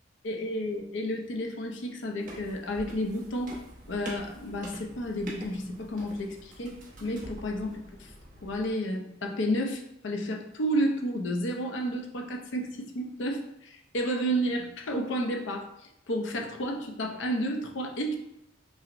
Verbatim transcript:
Et, et, et le téléphone fixe avec, euh, avec les boutons, euh, bah, c'est pas des boutons, je sais pas comment te l'expliquer, mais pour, par exemple, pour, pour aller euh, taper neuf, il fallait faire tout le tour de zéro, un, deux, trois, quatre, cinq, six, huit, neuf et revenir au point de départ. Pour faire trois, tu tapes un, deux, trois et